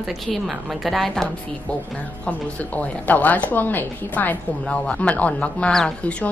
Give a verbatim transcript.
จะเข้มอ่ะมันก็ได้ตามสีปกนะความรู้สึกออยอะแต่ว่าช่วงไหนที่ปลายผมเราอ่ะมันอ่อนมากๆคือช่วง